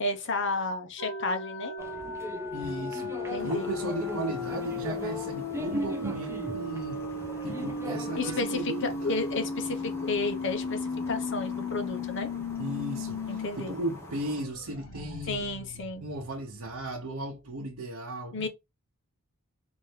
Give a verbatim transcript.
essa checagem, né? Isso. E o pessoal de qualidade já recebe todo o documento e essa Especifica, especific, eita, especificações do produto, né? Isso. Entendi. Tipo, o peso, se ele tem sim, sim. um ovalizado, ou a altura ideal. Me